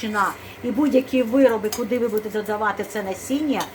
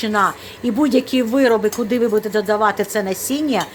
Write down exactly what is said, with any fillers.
І будь-які вироби, куди ви будете додавати це насіння,